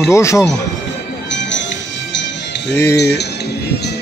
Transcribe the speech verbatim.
Došao i